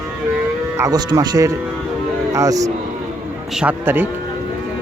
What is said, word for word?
August মাসের আজ সাত তারিখ